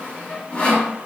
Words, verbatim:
(no speech)